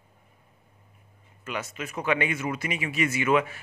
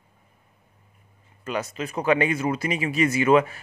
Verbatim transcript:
Plus, तो इसको करने की ज़रूरत ही नहीं क्योंकि ये ज़ीरो है।